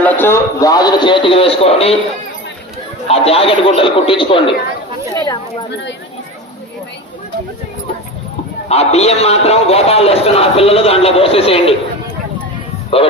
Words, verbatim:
గాజులు చేతికి వేసుకోండి, ఆ జాకెట్ గుడ్డలు కుట్టించుకోండి. ఆ బియ్యం మాత్రం గోపాలు వేస్తున్న పిల్లలు దాంట్లో పోసేసేయండి.